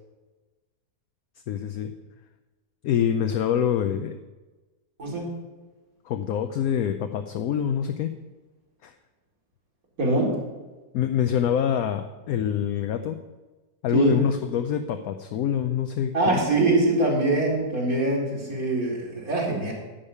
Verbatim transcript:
Sí, sí, sí. Y mencionaba algo de hot dogs de Papadzul o no sé qué. Me- mencionaba el gato algo de unos hot dogs de Papadzul o no sé Ah, qué. sí, sí, también, también, sí, sí, era genial.